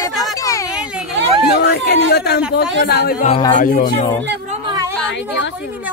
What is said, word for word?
No, es que ni yo tampoco la oigo hablar. Ay, yo no.